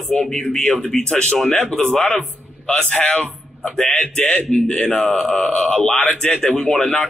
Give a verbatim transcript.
won't even be able to be touched on that because a lot of us have a bad debt and, and a, a, a lot of debt that we want to knock